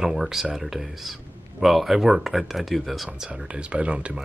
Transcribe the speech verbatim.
I don't work Saturdays. Well, I work, I, I do this on Saturdays, but I don't do my